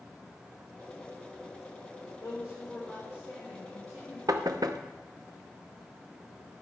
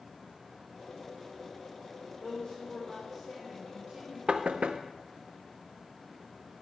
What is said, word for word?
Those who were left standing continued.